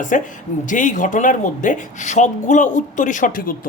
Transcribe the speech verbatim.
আছে যেই ঘটনার মধ্যে সবগুলো উত্তরই সঠিক উত্তর।